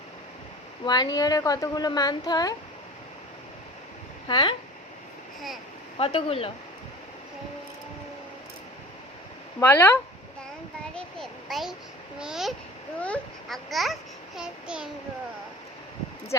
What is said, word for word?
One ইয়ারে কতগুলো month হয়? হ্যাঁ হ্যাঁ কতগুলো বলো? জানুয়ারি, ফেব্রুয়ারি, মে, জুন, আগস্ট, সেপ্টেম্বর।